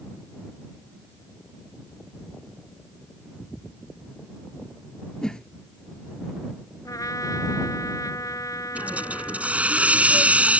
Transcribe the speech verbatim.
(no speech)